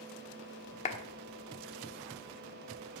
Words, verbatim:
(no speech)